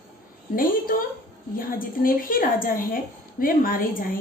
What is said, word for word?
नहीं तो यहाँ जितने भी राजा हैं वे मारे जाएंगे।